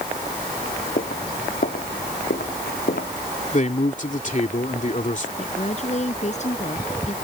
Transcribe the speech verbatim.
They move to the table and the others gradually increased in bulk.